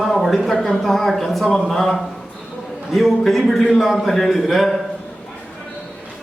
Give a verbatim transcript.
ಹೊಡಿತಕ್ಕಂತಹ ಕೆಲಸವನ್ನ ನೀವು ಕೈ ಬಿಡಲಿಲ್ಲ ಅಂತ ಹೇಳಿದ್ರೆ